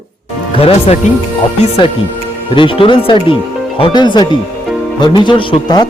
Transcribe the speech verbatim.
घरासाठी, ऑफिससाठी, रेस्टॉरंटसाठी, हॉटेलसाठी फर्निचर शोधतात